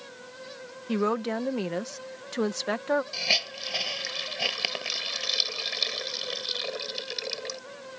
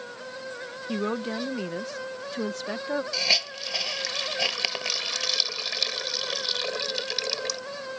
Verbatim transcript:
He rode down to meet us, to inspect our...